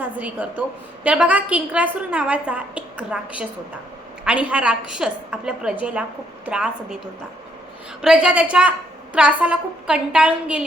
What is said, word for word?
साजरी करतो. तर बघा, किंक्रासुर नावाचा एक राक्षस होता आणि हा राक्षस आपल्या प्रजेला खूप त्रास देत होता. प्रजा त्याच्या त्रासाला खूप कंटाळून गेली